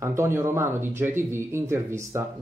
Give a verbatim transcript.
Antonio Romano di J T V intervista